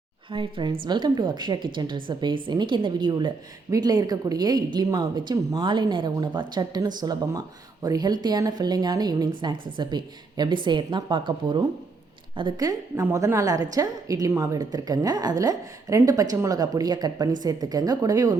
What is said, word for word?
Hi friends, welcome to Akshaya kitchen recipes. இன்றைக்கி இந்த வீடியோவில் வீட்டில் இருக்கக்கூடிய இட்லி மாவு வச்சு மாலை நேர உணவாக சட்டுன்னு சுலபமாக ஒரு ஹெல்த்தியான ஃபில்லிங்கான ஈவினிங் ஸ்நாக்ஸ் ரெசிபி எப்படி செய்யறதுனா பார்க்க போகிறோம். அதுக்கு நான் முத நாள் அரைச்ச இட்லி மாவு எடுத்துருக்கேங்க. அதில் ரெண்டு பச்சை மிளகா பொடியாக கட் பண்ணி சேர்த்துக்கங்க. கூடவே ஒரு